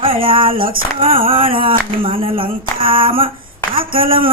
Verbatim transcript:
મળ્યા લક્ષ્મણ હનુમાન લંકામાં આકલ